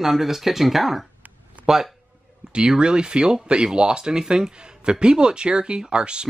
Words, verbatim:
under this kitchen counter. But do you really feel that you've lost anything? The people at Cherokee are smart.